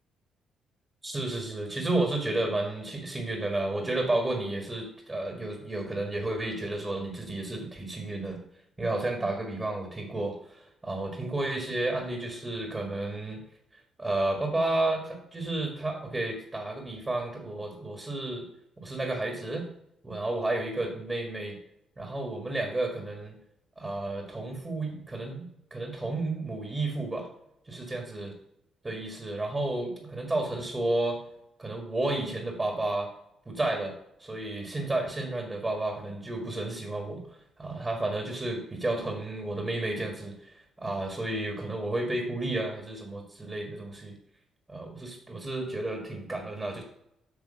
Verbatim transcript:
是是是，其实我是觉得蛮幸幸运的啦。我觉得包括你也是，呃，有有可能也会被觉得说你自己也是挺幸运的，因为好像打个比方，我听过啊、我听过一些案例，就是可能呃，爸爸他就是他，OK，打个比方，我我是我是那个孩子，然后我还有一个妹妹，然后我们两个可能呃同父，可能可能同母异父吧，就是这样子的意思。然后可能造成说，可能我以前的爸爸不在了，所以现在现任的爸爸可能就不是很喜欢我啊，他反而就是比较疼我的妹妹这样子。啊，所以可能我会被孤立啊，还是什么之类的东西，呃，我是我是觉得挺感恩啊，就